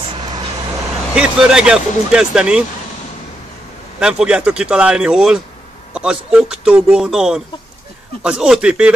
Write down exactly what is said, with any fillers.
Hétfőn reggel fogunk kezdeni. Nem fogjátok kitalálni hol. Az Oktogonon. Az o té pé